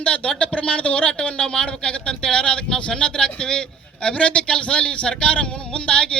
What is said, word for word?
ದೊಡ್ಡ ಪ್ರಮಾಣದ ಹೋರಾಟವನ್ನು ನಾವು ಮಾಡಬೇಕಾಗತ್ತೆ ಅಂತ ಹೇಳ್ಯಾರ. ಅದಕ್ಕೆ ನಾವು ಸನ್ನದ್ಧರಾಗ್ತೀವಿ. ಅಭಿವೃದ್ಧಿ ಕೆಲಸದಲ್ಲಿ ಸರ್ಕಾರ ಮುಂದಾಗಿ